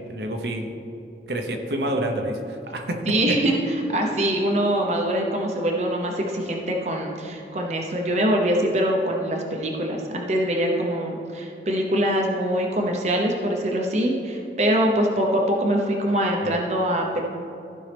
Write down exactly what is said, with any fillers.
luego fui creciendo, fui madurando, ¿ves? Sí, así uno madura y como se vuelve uno más exigente con, con eso. Yo me volví así, pero con las películas. Antes veía como películas muy comerciales, por decirlo así, pero pues poco a poco me fui como adentrando a